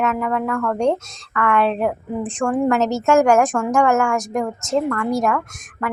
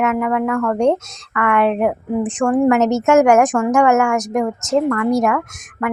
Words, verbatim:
রান্নাবান্না হবে। আর সন মানে বিকালবেলা সন্ধ্যাবেলা আসবে হচ্ছে মামিরা, মানে